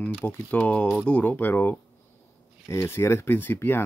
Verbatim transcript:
un poquito duro, pero eh, si eres principiante,